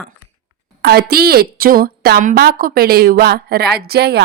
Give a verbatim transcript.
ಅತಿ ಹೆಚ್ಚು ತಂಬಾಕು ಬೆಳೆಯುವ ರಾಜ್ಯ ಯಾವುದು?